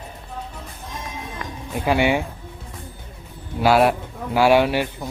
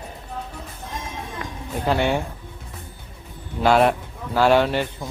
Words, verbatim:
এখানে নারায়ণের